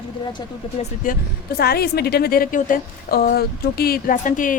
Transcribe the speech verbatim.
चतुर्थ तो सारे इसमें डिटेल में दे रखे होते हैं, जो कि राजस्थान के